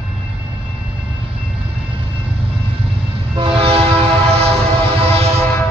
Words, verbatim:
(no speech)